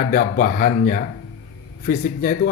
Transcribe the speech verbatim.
ada bahannya, fisiknya itu